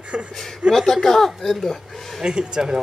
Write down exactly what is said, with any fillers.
またか、エンド。はい、じゃあ。